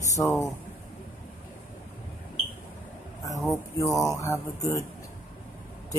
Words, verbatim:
So I hope you all have a good